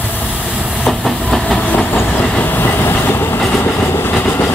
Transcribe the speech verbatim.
(no speech)